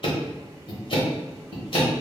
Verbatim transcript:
(no speech)